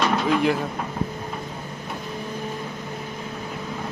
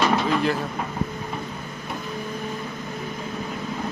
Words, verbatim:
Oh iya.